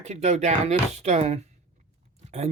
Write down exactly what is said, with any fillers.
I could go down this stone.